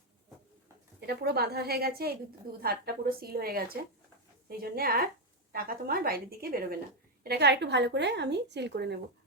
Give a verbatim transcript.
এটা পুরো বাঁধা হয়ে গেছে, এই দু ধারটা পুরো সিল হয়ে গেছে, সেই জন্যে আর টাকা তোমার বাইরের দিকে বেরোবে না। এটাকে আর একটু ভালো করে আমি সিল করে নেব।